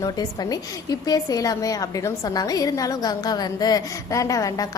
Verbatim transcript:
Notice பண்ணி இப்பயே செய்யலாமே அப்படின்னு சொன்னாங்க. இருந்தாலும் கங்கா வந்து வேண்டாம் வேண்டாம்